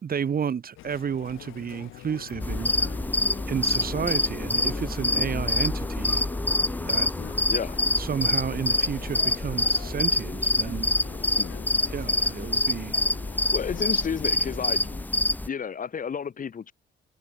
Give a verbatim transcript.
they want everyone to be inclusive in in society, and if it's an A I entity that yeah. somehow in the future becomes sentient, then yeah, it will be. Well, it's interesting, isn't it? Because like, you know, I think a lot of people